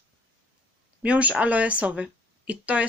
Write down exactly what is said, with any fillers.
Miąższ aloesowy. I to jest